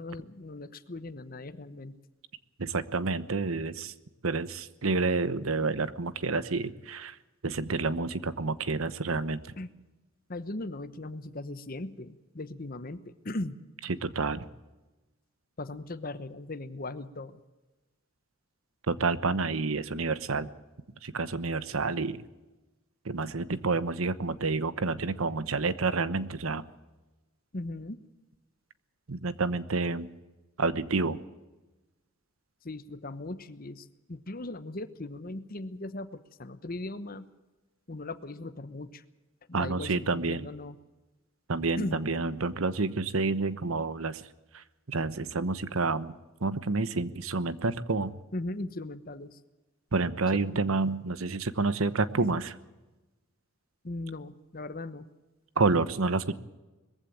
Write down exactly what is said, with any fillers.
no, no excluyen a nadie realmente. Exactamente, es, tú eres libre de, de bailar como quieras y de sentir la música como quieras realmente. Ahí es donde uno ve que la música se siente legítimamente. Sí, total, Pasa muchas barreras de lenguaje y todo. total, pana, y es universal. La música es universal y, y más ese tipo de música, como te digo, que no tiene como mucha letra realmente, o sea, Ujú. es netamente auditivo. Se disfruta mucho y es incluso la música que uno no entiende, ya sea porque está en otro idioma, uno la puede disfrutar mucho. Ah, Da no, igual sí, si uno entiende o también. no. También, también, por ejemplo, así que usted dice como las, las, esta música, ¿cómo fue que me dice? Instrumental, como, Ujú, instrumentales. por ejemplo, hay Sí. un tema, no sé si se conoce Black Pumas, No, la verdad no. Colors, ¿no las escuché?